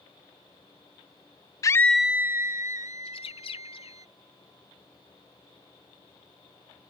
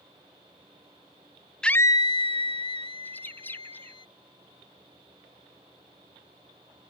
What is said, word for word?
(no speech)